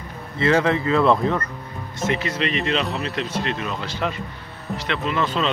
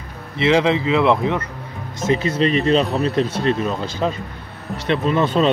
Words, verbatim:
yere ve göğe bakıyor. sekiz ve yedi rakamını temsil ediyor ağaçlar. İşte bundan sonra